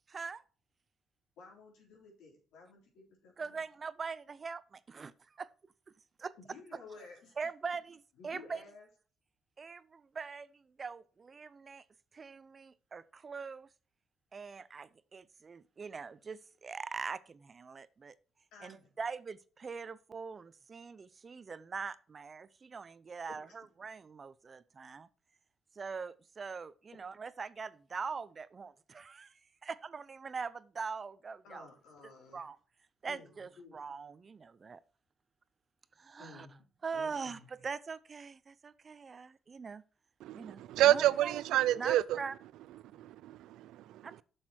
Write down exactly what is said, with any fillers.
Huh? Why won't you do it then? Why won't you get the pepperoni? Because ain't nobody to help me. You know what? Everybody's, everybody, everybody don't live next to me or close, and I, it's, you know, just, I can handle it, but, and David's pitiful, and Cindy, she's a nightmare. She don't even get out of her room most of the time. So, so, you know, unless I got a dog that wants to, I don't even have a dog. Oh, y'all, that's just wrong. That's just wrong. You know that. Oh, but that's okay. That's okay. I, you know, you know. Jojo, what are you trying to do? I'm